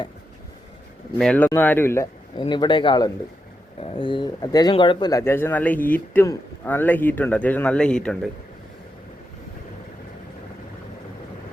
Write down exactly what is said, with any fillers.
മേളിലൊന്നും ആരുമില്ല, പിന്നെ ഇവിടെയൊക്കെ ആളുണ്ട്. അത്യാവശ്യം കുഴപ്പമില്ല, അത്യാവശ്യം നല്ല ഹീറ്റും നല്ല ഹീറ്റുണ്ട് അത്യാവശ്യം നല്ല ഹീറ്റുണ്ട്